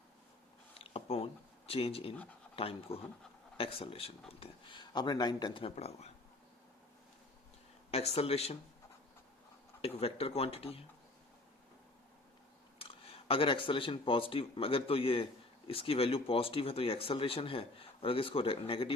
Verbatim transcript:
Upon change in time को हम acceleration बोलते हैं। आपने नाइन टेंथ में पढ़ा हुआ है। एक्सेलरेशन एक वेक्टर क्वांटिटी है। अगर एक्सेलरेशन पॉजिटिव, अगर तो ये इसकी वैल्यू पॉजिटिव है तो ये एक्सेलरेशन है, और अगर इसको नेगेटिव